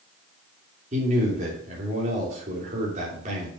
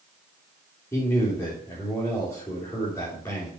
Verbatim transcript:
He knew that everyone else who had heard that bang